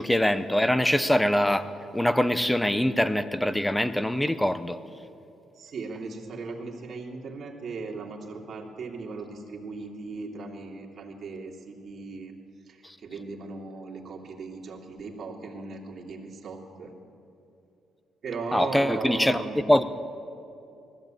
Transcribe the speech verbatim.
evento? Era necessaria la, una connessione a internet praticamente, non mi ricordo. Sì, era necessaria la connessione a internet e la maggior parte venivano distribuiti trami- tramite siti che vendevano le copie dei giochi dei Pokémon come GameStop. Però Ah, ok, quindi c'erano dei codici.